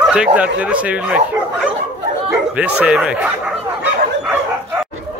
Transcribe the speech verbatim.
Tek dertleri sevilmek ve sevmek.